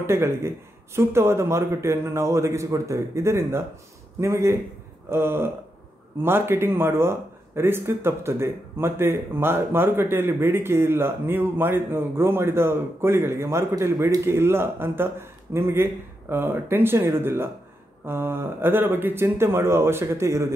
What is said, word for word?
ಮೊಟ್ಟೆಗಳಿಗೆ ಸೂಕ್ತವಾದ ಮಾರುಕಟ್ಟೆಯನ್ನು ನಾವು ಒದಗಿಸಿಕೊಡ್ತೇವೆ. ಇದರಿಂದ ನಿಮಗೆ ಮಾರ್ಕೆಟಿಂಗ್ ಮಾಡುವ ರಿಸ್ಕ್ ತಪ್ಪುತ್ತದೆ ಮತ್ತು ಮಾರುಕಟ್ಟೆಯಲ್ಲಿ ಬೇಡಿಕೆ ಇಲ್ಲ, ನೀವು ಮಾಡಿ ಗ್ರೋ ಮಾಡಿದ ಕೋಳಿಗಳಿಗೆ ಮಾರುಕಟ್ಟೆಯಲ್ಲಿ ಬೇಡಿಕೆ ಇಲ್ಲ ಅಂತ ನಿಮಗೆ ಟೆನ್ಷನ್ ಇರುವುದಿಲ್ಲ, ಅದರ ಬಗ್ಗೆ ಚಿಂತೆ ಮಾಡುವ ಅವಶ್ಯಕತೆ ಇರುವುದಿಲ್ಲ.